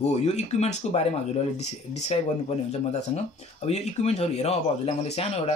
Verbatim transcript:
हो यो इक्विपमेन्ट्सको बारेमा हजुरले डिस्क्राइब गर्नुपर्ने हुन्छ मजासँग अब यो इक्विपमेन्ट्सहरु हेरौँ अब हजुरलाई मैले सानो एउटा